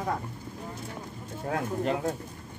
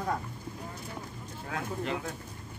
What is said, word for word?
Kan. Jangan, jangan.